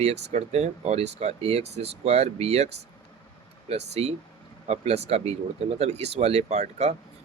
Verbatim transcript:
B x करते हैं और इसका ए x square B x plus सी और प्लस का बी जोड़ते हैं, मतलब इस वाले पार्ट का